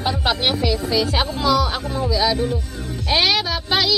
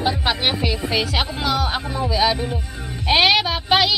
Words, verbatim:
Kan katanya V V. Saya aku mau aku mau W A dulu. Eh, Bapak